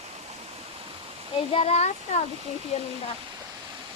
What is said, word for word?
Ejderha az kaldı çünkü yanında.